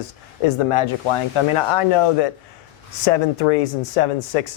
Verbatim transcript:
is, is the magic length. I mean, I know that seven threes and seven sixes